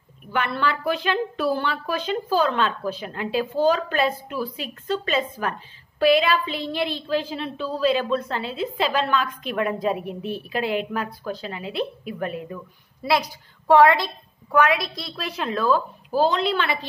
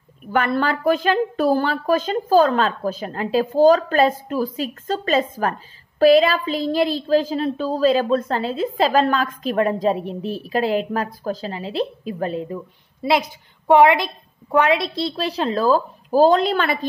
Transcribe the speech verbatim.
One mark question, two mark question, four mark question. అంటే four plus two six plus one pair of linear equation two variables అనేది seven మార్క్స్కి ఇవ్వడం జరిగింది. ఇక్కడ eight marks question అనేది ఇవ్వలేదు. Next quadratic quadratic ఈక్వేషన్లో only మనకి